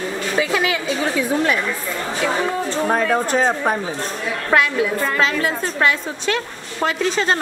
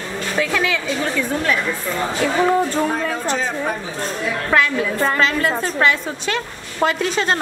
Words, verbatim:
তো এখানে এগুলো কি জুম লেন্স? এগুলো জুম না, এটা হচ্ছে prime lens. Prime lens prime লেন্সের প্রাইস হচ্ছে পঁয়ত্রিশ হাজার